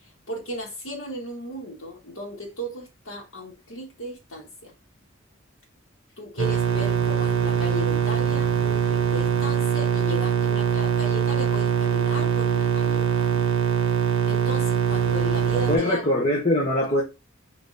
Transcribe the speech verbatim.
porque nacieron en un mundo donde todo está a un clic de distancia. Tú quieres ver cómo es la calle de Italia, un clic de distancia, y llegaste a una calle de Italia, puedes caminar por una calle de Italia. Entonces, cuando en la vida... La puedes recorrer, pero no la puedes...